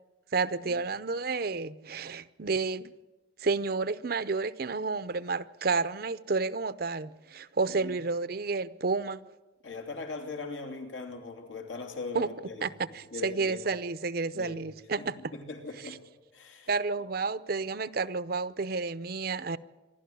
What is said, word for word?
O sea, te estoy hablando de, de señores mayores que no, hombre, marcaron la historia como tal. José Luis Rodríguez, el Puma, Allá está la cartera mía brincando por- porque está la cédula mía ahí. se Quiere, quiere quiere. salir, se quiere salir. Sí. Carlos Baute, dígame Carlos Baute, Jeremías.